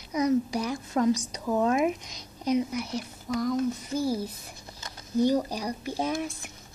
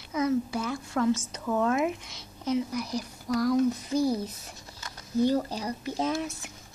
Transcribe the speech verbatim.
I'm back from store and I have found these new L P S